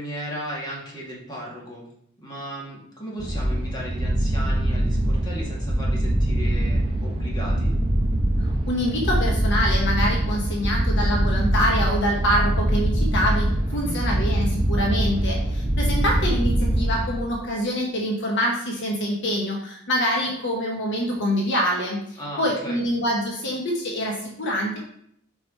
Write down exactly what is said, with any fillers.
Preghiera e anche del parroco, ma mm, come possiamo invitare gli anziani agli sportelli senza farli sentire obbligati? Un invito personale, magari consegnato dalla volontaria o dal parroco che mi citavi, funziona bene sicuramente. Presentate l'iniziativa come un'occasione per informarsi senza impegno, magari come un momento conviviale. Ah, Poi ok. un linguaggio semplice e rassicurante